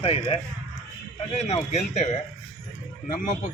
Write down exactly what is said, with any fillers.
ಇದೆ. ಹಾಗಾಗಿ ನಾವು ಗೆಲ್ತೇವೆ. ನಮ್ಮ